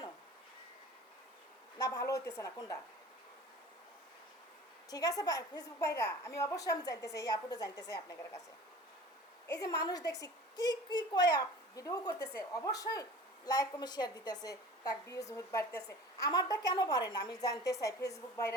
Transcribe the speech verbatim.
না ভালো হইতেছে না কোনটা ঠিক আছে ফেসবুক ভাইরা আমি অবশ্যই আমি জানতে চাই এই আপুটা জানতে চাই আপনাদের কাছে এই যে মানুষ দেখছি কি কি কয় আপ ভিডিও করতেছে অবশ্যই লাইক কমেন্ট শেয়ার দিতেছে তার ভিউজ বাড়তেছে আমারটা কেন বাড়ে না আমি জানতে চাই ফেসবুক ভাইরা